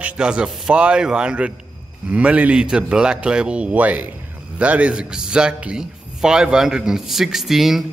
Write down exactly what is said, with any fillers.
Does a five hundred milliliter Black Label weigh? That is exactly five hundred sixteen